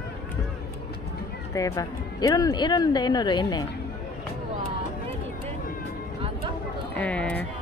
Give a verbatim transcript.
대박. 이런 이런 데 이노로 있네. 우와, 팬이들 안 갔어. 예.